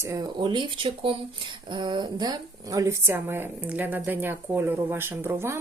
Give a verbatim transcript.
олівчиком, да, олівцями для надання кольору вашим бровам.